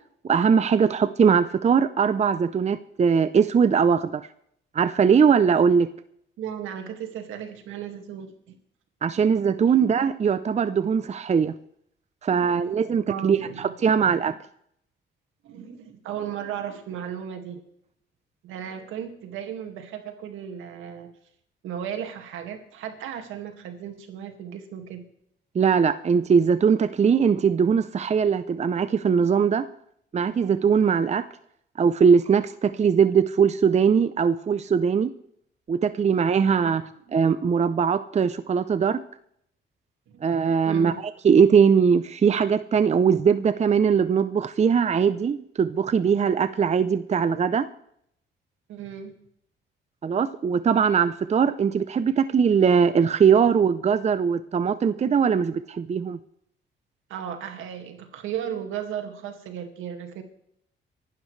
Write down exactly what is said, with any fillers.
واهم حاجه تحطي مع الفطار اربع زيتونات آه، اسود او اخضر. عارفه ليه ولا اقولك؟ لا لا، انا كنت لسه اسالك اشمعنى زيتون. عشان الزيتون ده يعتبر دهون صحيه، فلازم تاكليها تحطيها مع الاكل. اول مره اعرف المعلومه دي. ده انا كنت دايما بخاف اكل آه، موالح وحاجات حادقه عشان ما تخزنش ميه في الجسم وكده. لا لا، انتي الزيتون تاكليه، انتي الدهون الصحيه اللي هتبقى معاكي في النظام ده معاكي زيتون مع الاكل، او في السناكس تاكلي زبده فول سوداني او فول سوداني، وتاكلي معاها آه، مربعات شوكولاته دارك. آه، امم معاكي ايه تاني؟ في حاجات تانية، والزبدة كمان اللي بنطبخ فيها عادي تطبخي بيها الأكل عادي بتاع الغدا. امم خلاص. وطبعا على الفطار انتي بتحبي تاكلي ال- الخيار والجزر والطماطم كده ولا مش بتحبيهم؟ اه، أح- خيار وجزر وخس جرجير، لكن